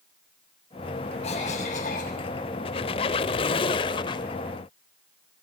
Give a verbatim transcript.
(no speech)